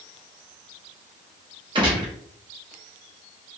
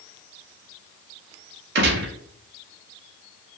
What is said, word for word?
(no speech)